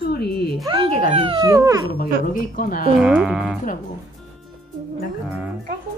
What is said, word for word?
숫줄이 한 개가 아니고 기형식으로 막 여러 개 있거나 그렇더라고. 난